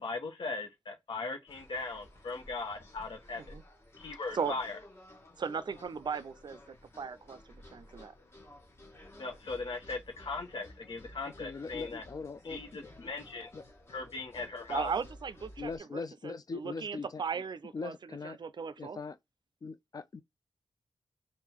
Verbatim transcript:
Bible says that fire came down from God out of heaven. Mm-hmm. Keyword so, fire. So nothing from the Bible says that the fire cluster pertains to that. No, so then I said the context. I gave the context, okay, saying let, let, that Jesus mentioned let, her being at her house. I was just like book chapter verse. Looking at the fire is what clustered into a pillar of salt. I, I,